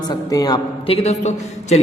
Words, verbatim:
सकते हैं आप। ठीक है दोस्तों, चलिए